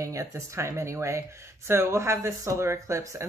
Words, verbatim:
at this time anyway. So we'll have this solar eclipse, and